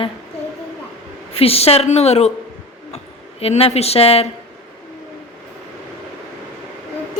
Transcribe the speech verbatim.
ஃபிஷர்னு வரும். என்ன ஃபிஷர்?